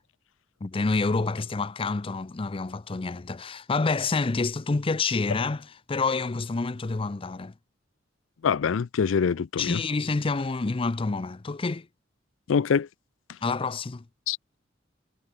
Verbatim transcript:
Mentre noi Europa che stiamo accanto non, non abbiamo fatto niente. Vabbè, senti, è stato un piacere, però io in questo momento devo andare. Va bene, piacere è tutto mio. Ci risentiamo in un altro momento, ok? Ok. Alla prossima.